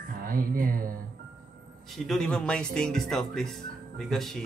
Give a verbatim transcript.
Ha, ini dia. She don't even mind staying this type of place because she